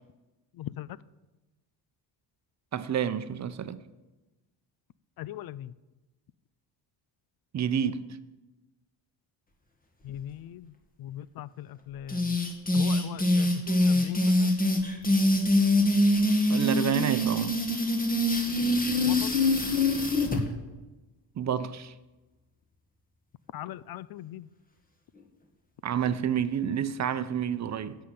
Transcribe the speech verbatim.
مسلسلات. افلام مش مسلسلات. قديم ولا جديد؟ جديد. جديد وبيطلع في الافلام. هو هو الفيلم الأربعيني مثلا؟ الاربعينات اه. بطل. بطل. عمل عمل فيلم جديد. عمل فيلم جديد، لسه عامل فيلم جديد قريب.